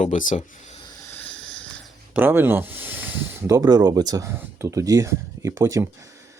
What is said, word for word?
робиться правильно, добре робиться, то тоді і потім